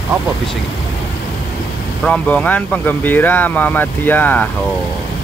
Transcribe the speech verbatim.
Apa bising? Rombongan penggembira Muhammadiyah. Oh.